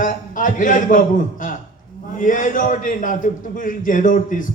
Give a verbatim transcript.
బాబు ఏదో ఒకటి నా తృప్తి గురించి ఏదో ఒకటి తీసుకు